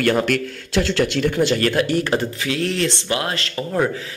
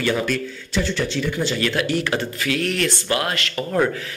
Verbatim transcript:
यहाँ पे चाचू चाची रखना चाहिए था एक अदद फेस वॉश और